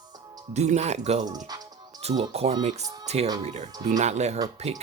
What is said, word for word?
Do not go to a karmic tarot reader. Do not let her pick